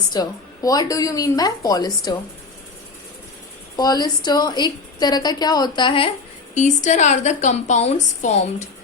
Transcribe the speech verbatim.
Polyester. What do you mean by polyester? Polyester एक तरह का क्या होता है? Easter are the compounds formed